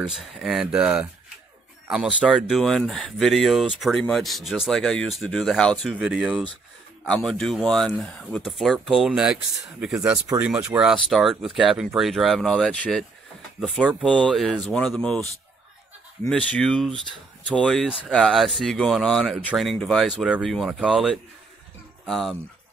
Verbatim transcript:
and uh, I'm gonna start doing videos pretty much just like I used to do the how-to videos. I'm gonna do one with the flirt pole next, because that's pretty much where I start with capping, prey drive, and all that shit. The flirt pole is one of the most misused toys uh, I see going on, a training device, whatever you want to call it. Um,